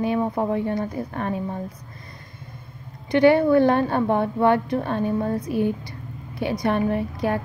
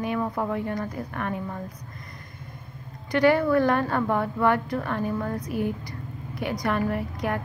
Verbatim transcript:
Name of our unit is animals. Today we learn about what do animals eat. जानवर क्या